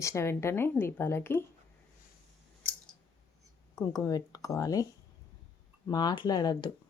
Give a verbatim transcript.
ఇచ్చిన వెంటనే దీపాలకి కుంకుమ పెట్టుకోవాలి. మాట్లాడద్దు,